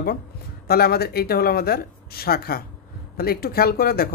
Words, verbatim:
তাহলে আমাদের এইটা হলো আমাদের শাখা। তাহলে একটু খেয়াল করে দেখো